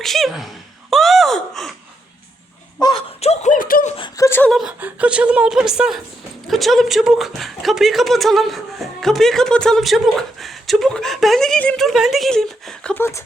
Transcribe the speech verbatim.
Bakayım. Aa! Ah, çok korktum. Kaçalım. Kaçalım Alparslan. Kaçalım çabuk. Kapıyı kapatalım. Kapıyı kapatalım çabuk. Çabuk. Ben de geleyim. Dur ben de geleyim. Kapat.